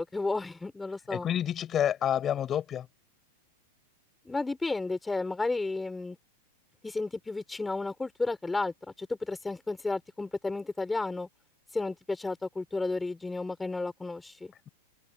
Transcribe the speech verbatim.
Che vuoi, non lo E so. quindi dici che abbiamo doppia? Ma dipende, cioè magari, mhmm, ti senti più vicino a una cultura che all'altra. Cioè tu potresti anche considerarti completamente italiano, se non ti piace la tua cultura d'origine o magari non la conosci.